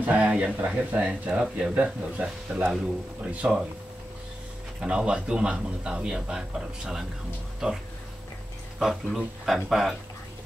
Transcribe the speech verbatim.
Saya yang terakhir saya jawab, ya udah nggak usah terlalu risau gitu. Karena Allah itu Maha mengetahui apa pada kesalahan kamu. Toh, toh dulu tanpa